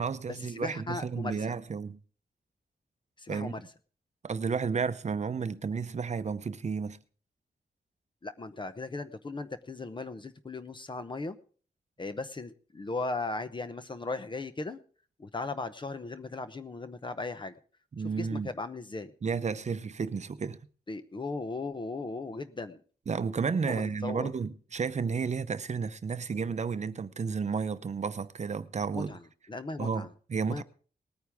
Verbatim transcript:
قصدي بس قصدي الواحد سباحة مثلا ممارسة. بيعرف يعوم. سباحة فاهمني؟ ممارسة. قصدي الواحد بيعرف يعوم، التمرين السباحة هيبقى مفيد في ايه مثلا؟ لا، ما انت كده كده انت طول ما انت بتنزل الميه، لو نزلت كل يوم نص ساعه الميه، آه، بس اللي هو عادي يعني، مثلا رايح جاي كده، وتعالى بعد شهر من غير ما تلعب جيم ومن غير ما تلعب اي حاجه، شوف جسمك امم. هيبقى عامل ازاي. ليها تأثير في الفتنس وكده. اوه اوه اوه أوه، جدا. لا وكمان فوق ما آه، انا تتصور. برضو شايف ان هي ليها تأثير نفس نفسي جامد اوي، ان انت بتنزل المية وتنبسط كده وبتاع و- متعه، لا الميه اه متعه، هي الميه. متعة.